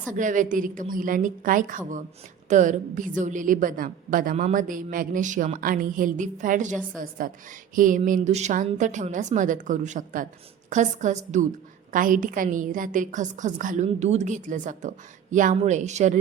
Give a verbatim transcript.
सगळ्या व्यतिरिक्त महिलांनी काय खावं तर भिजवलेले बदाम. बदामामध्ये मॅग्नेशियम आणि हेल्दी फॅट जास्त असतात. हे मेंदू शांत ठेवण्यास मदत करू शकतात. खसखस दूध. काही ठिकाणी रात्री खसखस घालून दूध घेतलं जातं. यामुळे शरीर